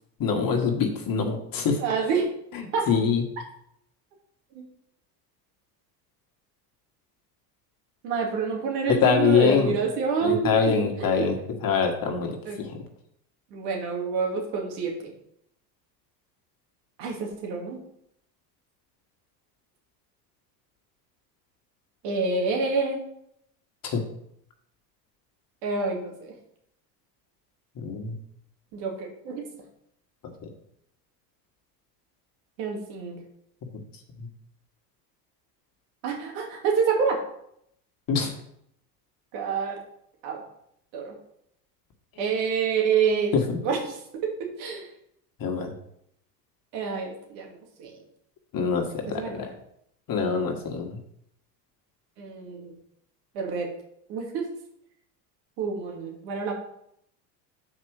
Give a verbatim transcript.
No, esos beats no. Ah, sí. Sí, Madre, pero no poner el está signo de bien, admiración. está bien, está bien. Esa vara está muy Eh, exigente. Bueno, vamos con siete. Ah, esa es cero, ¿no? Eh, eh, ay, no sé. Mm, Joker. ok. Helsing. Ah, ah, este es Sakura. Car- ah, toro. Eh, Qué mal. Ay, este ya no sé. No sé, Es la una verdad. cara. No, no sé. Mm, red. Pulmón. Bueno, la